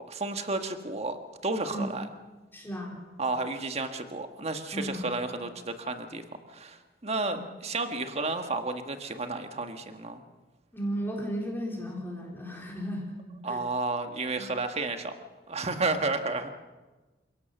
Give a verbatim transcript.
风车之国都是荷兰。嗯，是啊。啊，还有郁金香之国，那确实荷兰有很多值得看的地方。那相比于荷兰和法国，你更喜欢哪一趟旅行呢？嗯，我肯定是更喜欢荷兰的。啊，因为荷兰黑人少。